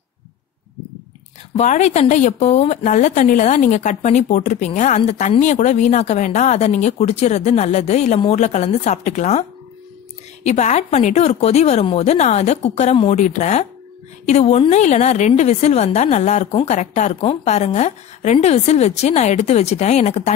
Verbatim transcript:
வாழைத்தண்டை எப்பவும் நல்ல தண்ணியில தான் நீங்க கட் பண்ணி போட்டிருப்பீங்க. அந்த தண்ணியை கூட வீணாக்க வேண்டாம், அதை நீங்க குடிச்சிடுறது நல்லது. இல்ல மோர்ல கலந்து சாப்பிட்டுக்கலாம். இப்ப ஆட் பண்ணிட்டு ஒரு கொதி வரும்போது நான் அதை குக்கரை மூடிடுறேன். இது ஒன்னு இல்லைன்னா ரெண்டு விசில் வந்தா நல்லா இருக்கும், கரெக்டா இருக்கும். பாருங்க, ரெண்டு விசில் வச்சு நான் எடுத்து வச்சுட்டேன். எனக்கு